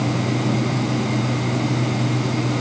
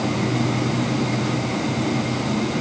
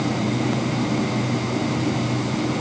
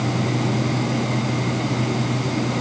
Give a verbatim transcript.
(no speech)